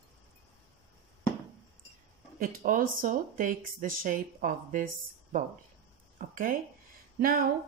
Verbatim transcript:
It also takes the shape of this bowl. Okay, now